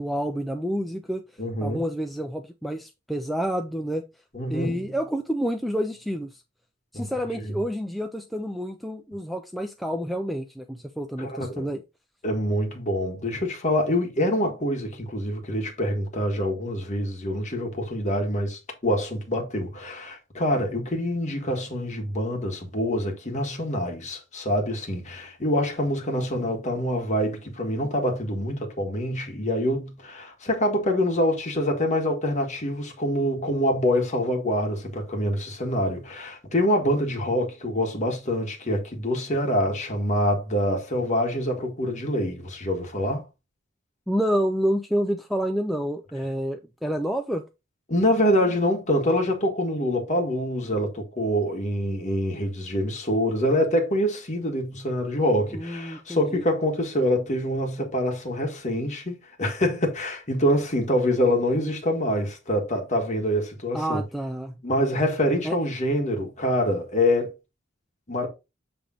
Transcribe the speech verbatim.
no álbum e na música, Uhum, algumas vezes é um rock mais pesado, né? E uhum, eu curto muito os dois estilos. Sinceramente, ok. hoje em dia eu tô escutando muito os rocks mais calmos, realmente, né? Como você falou também que tá escutando Cara, aí. é muito bom. Deixa eu te falar, eu, era uma coisa que, inclusive, eu queria te perguntar já algumas vezes, e eu não tive a oportunidade, mas o assunto bateu. Cara, eu queria indicações de bandas boas aqui nacionais, sabe? Assim, eu acho que a música nacional tá numa vibe que pra mim não tá batendo muito atualmente, e aí eu você acaba pegando os artistas até mais alternativos como como a Boia Salvaguarda, assim, pra caminhar nesse cenário. Tem uma banda de rock que eu gosto bastante, que é aqui do Ceará, chamada Selvagens à Procura de Lei. Você já ouviu falar? Não, não tinha ouvido falar ainda não. É, ela é nova? Na verdade, não tanto. Ela já tocou no Lollapalooza, ela tocou em, em redes de emissoras, ela é até conhecida dentro do cenário de rock. Hum, Só que o que entendi. aconteceu? Ela teve uma separação recente, então assim, talvez ela não exista mais, tá, tá, tá vendo aí a Ah, situação. tá. Mas referente ao É, gênero, cara, é.